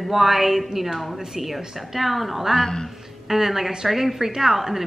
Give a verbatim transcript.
why, you know, the C E O stepped down, all that. Mm. And then like I started getting freaked out, and then